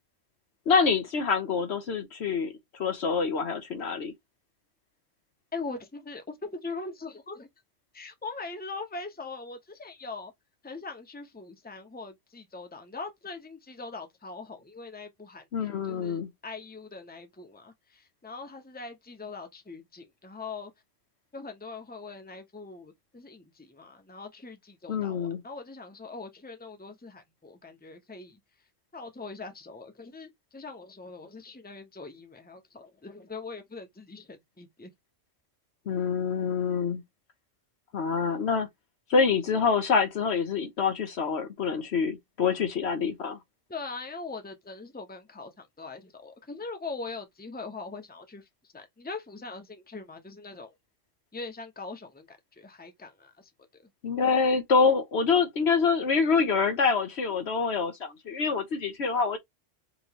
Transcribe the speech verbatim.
那你去韩国都是去除了首尔以外，还有去哪里？哎、我其实我我觉得我我每一次都飞首尔。我之前有很想去釜山或济州岛，你知道最近济州岛超红，因为那一部韩剧就是 嗯 I U 的那一部嘛，然后它是在济州岛取景，然后就很多人会为了那一部就是影集嘛，然后去济州岛玩，嗯然后我就想说，哦，我去了那么多次韩国，感觉可以跳脱一下首尔。可是就像我说的，我是去那边做医美还要考试，所以我也不能自己选地点。嗯，啊，那所以你之后下来之后也是都要去首尔，不能去，不会去其他地方。对啊，因为我的诊所跟考场都在首尔。可是如果我有机会的话，我会想要去釜山。你对釜山有兴趣吗？就是那种有点像高雄的感觉，海港啊什么的。应该都，我就应该说，如果有人带我去，我都会有想去。因为我自己去的话，我